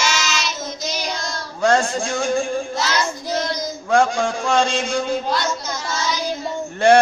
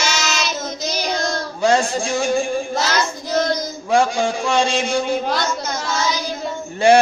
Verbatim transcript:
واسجد واقترب لا